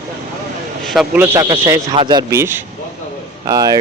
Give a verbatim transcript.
সবগুলো চাকার সাইজ হাজার বিশ। আর